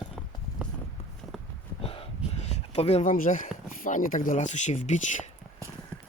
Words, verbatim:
Powiem wam, że fajnie tak do lasu się wbić